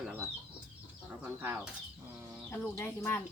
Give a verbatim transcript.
แล้วก็เอาฟังข่าวถ้าลูกได้ที่บ้าน